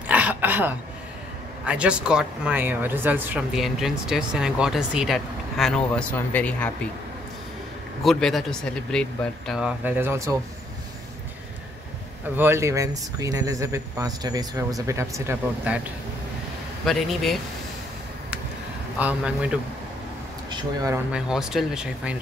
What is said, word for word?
I just got my uh, results from the entrance test and I got a seat at Hanover, so I'm very happy. Good weather to celebrate, but uh, well, there's also world events. Queen Elizabeth passed away, so I was a bit upset about that. But anyway, um, I'm going to show you around my hostel, which I find